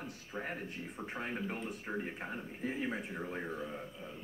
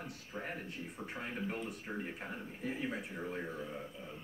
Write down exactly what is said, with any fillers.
strategy for trying to build a sturdy economy. You, you mentioned earlier uh, uh,